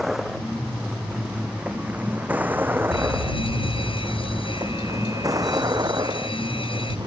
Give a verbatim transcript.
(no speech)